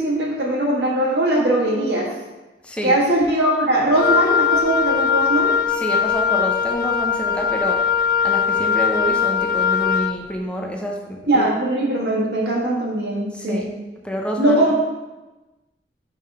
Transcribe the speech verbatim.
siento que termino comprando algo en las droguerías. Sí. ¿Qué has sentido ahora? ¿Rossmann? ¿Has pasado por algún Rossmann? Sí, he pasado por dos. Tengo un Rossmann cerca, pero a las que siempre voy son tipo Druni, Primor, esas. Ya, Druni, pero me, me encantan también. Sí, sí pero Rossmann. No,